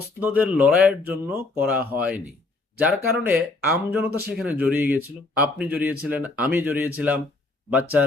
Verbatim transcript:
প্রশ্নদের লড়াইয়ের জন্য করা হয়নি, যার কারণে আমজনতা সেখানে জড়িয়ে গেছিল। আপনি জড়িয়েছিলেন, আমি জড়িয়েছিলাম, বাচ্চার